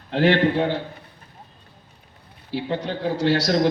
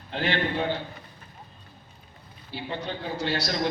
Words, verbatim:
ಅದೇ ಪ್ರಕಾರ ಈ ಪತ್ರಕರ್ತರು ಹೆಸರು